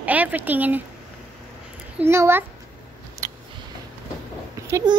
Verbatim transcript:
everything in it. You know what?